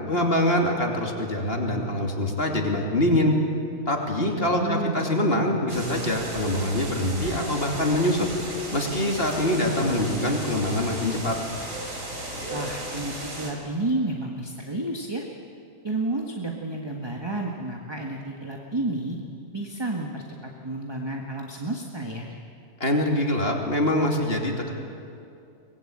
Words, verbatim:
Pengembangan akan terus berjalan dan alam semesta jadi makin dingin. Tapi kalau gravitasi menang, bisa saja pengembangannya berhenti atau bahkan menyusut. Meski saat ini data menunjukkan pengembangan makin cepat. Wah, energi gelap ini memang misterius ya. Ilmuwan sudah punya gambaran kenapa energi gelap ini bisa mempercepat pengembangan alam semesta ya. Energi gelap memang masih jadi teka